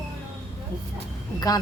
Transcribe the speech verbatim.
গাঁদা